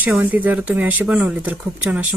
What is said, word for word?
शेवंती जर तुम्ही अशी बनवली तर खूप छान अशी